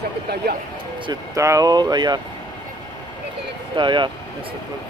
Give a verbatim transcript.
Ese que está allá. Ese está allá. Está allá. Ese